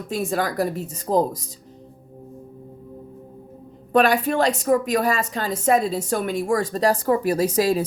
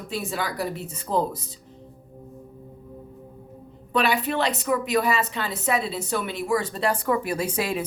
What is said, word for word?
things that aren't going to be disclosed. But I feel like Scorpio has kind of said it in so many words, but that's Scorpio. They say it in